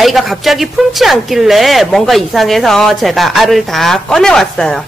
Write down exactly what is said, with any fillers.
아이가 갑자기 품지 않길래 뭔가 이상해서 제가 알을 다 꺼내왔어요.